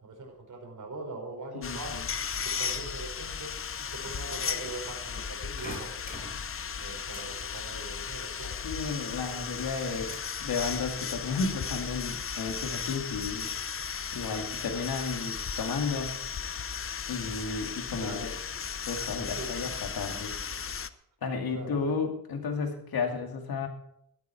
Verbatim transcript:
A veces los contratos en una boda o varios años, que se pueden hacer de ver más significativos. Sí, la mayoría de, de bandas que terminan tocando en eventos así, y igual terminan tomando y, y como pues ya está fatal. Dale, ¿y tú entonces qué haces? O sea,